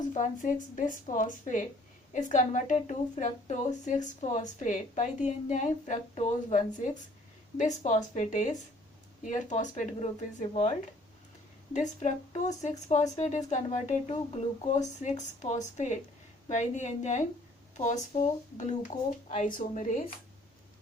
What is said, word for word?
one six bisphosphate is converted to fructose six phosphate by the enzyme fructose one six bisphosphatase. Here phosphate group is evolved. This fructose six phosphate is converted to glucose six phosphate by the enzyme phosphoglucoisomerase.